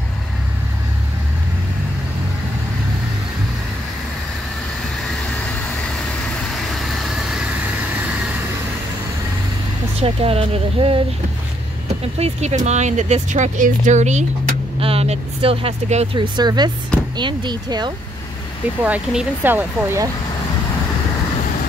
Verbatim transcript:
Let's check out under the hood. And please keep in mind that this truck is dirty. Um, it still has to go through service and detail before I can even sell it for you.